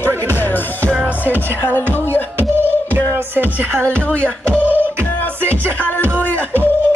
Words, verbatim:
Break it down. Girls hit you hallelujah. Girls hit you hallelujah. Girls hit you hallelujah.